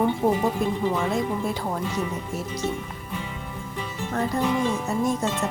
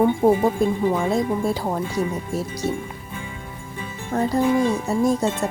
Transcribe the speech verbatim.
ผมปลูกบ่เป็นหัวเลยผมไปถอนถิ่มให้เป็ดกินมาทั้งนี้อันนี้ก็จะ